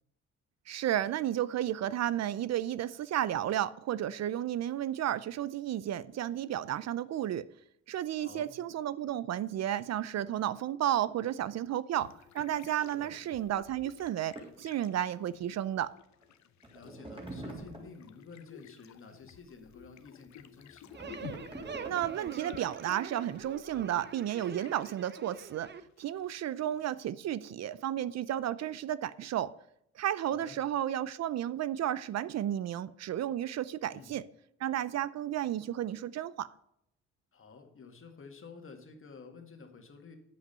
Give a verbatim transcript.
是，那你就可以和他们一对一的私下聊聊，或者是用匿名问卷儿去收集意见，降低表达上的顾虑。设计一些好，轻松的互动环节，像是头脑风暴或者小型投票，让大家慢慢适应到参与氛围，信任感也会提升的。了解了。设计匿名问卷时，有哪些细节能够让意见更真实呢？那问题的表达是要很中性的，避免有引导性的措辞。题目适中要且具体，方便聚焦到真实的感受。开头的时好的，候要说明问卷是完全匿名，只用于社区改进，让大家更愿意去和你说真话。好，有时回收的这个问卷的回收率